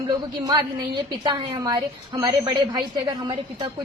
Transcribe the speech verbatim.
हम लोगों की माँ भी नहीं है, पिता है हमारे हमारे बड़े भाई थे। अगर हमारे पिता को